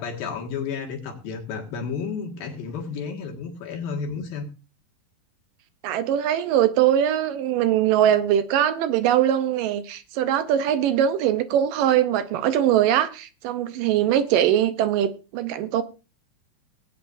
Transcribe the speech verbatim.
Bà chọn yoga để tập vậy? Bà bà muốn cải thiện vóc dáng hay là muốn khỏe hơn hay muốn sao? Tại tôi thấy người tôi á, mình ngồi làm việc á, nó bị đau lưng nè. Sau đó tôi thấy đi đứng thì nó cũng hơi mệt mỏi trong người á. Xong thì mấy chị đồng nghiệp bên cạnh tôi